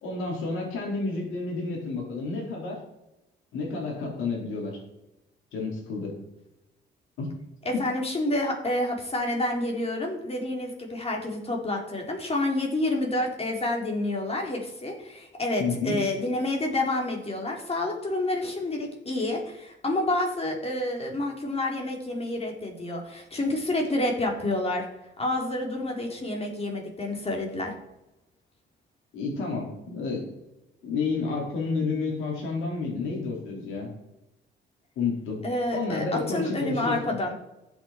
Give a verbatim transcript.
Ondan sonra kendi müziklerini dinletin bakalım. Ne kadar ne kadar katlanabiliyorlar? Canım sıkıldı. Efendim şimdi e, hapishaneden geliyorum. Dediğiniz gibi herkesi toplattırdım. Şu an yedi yirmi dört Ezel dinliyorlar hepsi. Evet, hı hı. E, dinlemeye de devam ediyorlar. Sağlık durumları şimdilik iyi. Ama bazı e, mahkumlar yemek yemeyi reddediyor. Çünkü sürekli rap yapıyorlar. Ağızları durmadığı için yemek yemediklerini söylediler. İyi, tamam. Ee, neyin, arpanın ölümü tavşandan mıydı? Neydi o söz ya? Unuttum. Ee, atın ölümü arpadan.